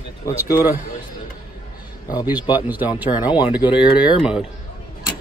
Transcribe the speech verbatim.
Let's go to, oh, these buttons don't turn. I wanted to go to air-to-air mode.